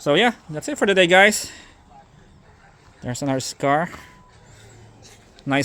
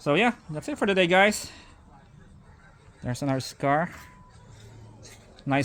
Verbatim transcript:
So yeah, that's it for today, guys. There's another scar.